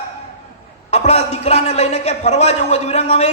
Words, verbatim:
આપણા દીકરાને લઈને કે ફરવા જવું હોય વિરંગામાં